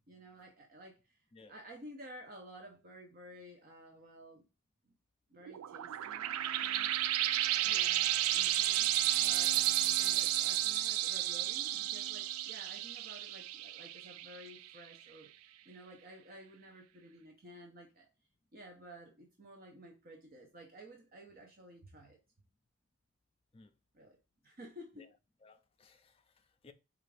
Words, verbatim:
You know, like like Yeah. I, I think there are a lot of very very uh well very tasty things in Italy, but at the same time, like I think like ravioli because like yeah, I think about it like like as a very fresh or you know like I, I would never put it in a can like uh, yeah, but it's more like my prejudice. Like I would I would actually try it Mm. really. Yeah. Yeah. Yeah.